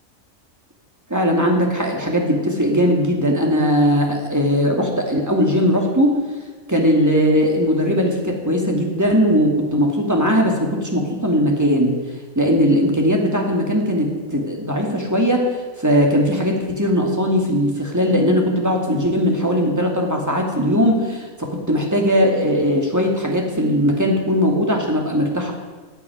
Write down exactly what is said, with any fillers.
فعلًا عندك حق، الحاجات دي بتفرق جامد جدًا. أنا آآ رُحت أول gym رُحته كان ال المدربة اللي فيه كانت كويسة جدًا وكنت مبسوطة معاها، بس ما كنتش مبسوطة من المكان، لإن الإمكانيات بتاعة المكان كانت ضعيفة شوية، فكان في حاجات كتير ناقصاني في ال في خلال لإن أنا كنت باقعد في الgym من حوالي من تلات، أربع ساعات في اليوم، فكنت محتاجة آآ شوية حاجات في المكان تكون موجودة عشان أبقى مرتاحة